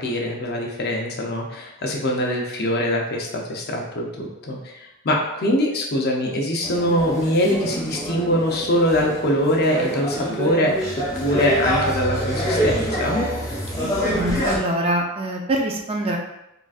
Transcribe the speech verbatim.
Dire la differenza, no, a seconda del fiore da cui è stato estratto il tutto. Ma quindi scusami, esistono mieli che si distinguono solo dal colore e dal sapore, oppure anche dalla consistenza? Allora, ehm, per rispondere